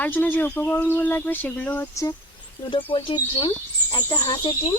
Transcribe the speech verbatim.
তার জন্য যে উপকরণগুলো লাগবে সেগুলো হচ্ছে দুটো পোলট্রির ডিম, একটা হাঁসের ডিম,